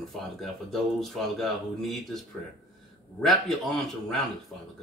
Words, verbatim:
Father God, for those, Father God, who need this prayer, wrap your arms around us, Father God.